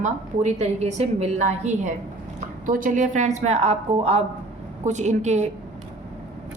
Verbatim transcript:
पूरी तरीके से मिलना ही है। तो चलिए फ्रेंड्स, मैं आपको अब कुछ इनके